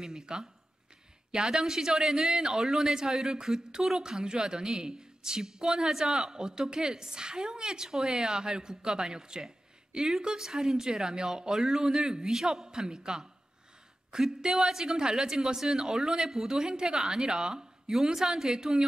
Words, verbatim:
입니까? 야당 시절에는 언론의 자유를 그토록 강조하더니 집권하자 어떻게 사형에 처해야 할 국가반역죄, 일 급 살인죄라며 언론을 위협합니까? 그때와 지금 달라진 것은 언론의 보도 행태가 아니라 용산 대통령